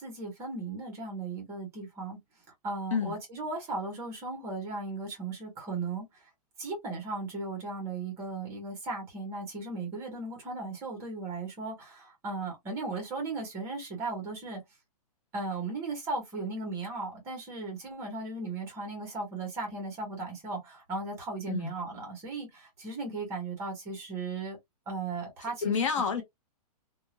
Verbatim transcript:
四季分明的这样的一个地方。呃，我嗯。其实我小的时候生活的这样一个城市，可能基本上只有这样的一个一个夏天，那其实每个月都能够穿短袖，对于我来说，呃，那我的时候那个学生时代我都是呃，我们的那个校服有那个棉袄，但是基本上就是里面穿那个校服的夏天的校服短袖，然后再套一件棉嗯。袄了。所以其实你可以感觉到，其实，呃，它其实棉袄